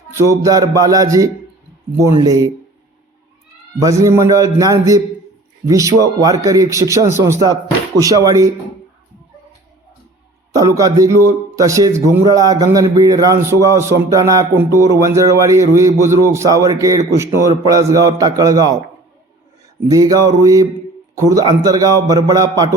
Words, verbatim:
चोपदार बालाजी बोंडले, भजनी मंडळ ज्ञानदीप विश्व वारकरी शिक्षण संस्था कुशावाडी तालुका देगलूर, तसेच घुंगराळा, गंगनबीड, रानसुगाव, सोमटाणा, कुंटूर, वंजरवाडी, रुई बुजुर्ग, सावरखेड, कुष्णूर, पळसगाव, टाकळगाव, देगाव, रुई खुर्द, अंतरगाव, बरबडा, पाटो